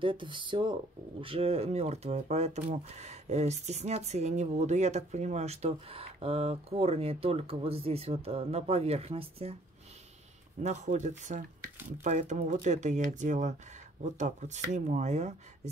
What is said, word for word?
это все уже мертвое, поэтому э, стесняться я не буду. Я так понимаю, что э, корни только вот здесь вот э, на поверхности находятся, поэтому вот это я дело вот так вот снимаю.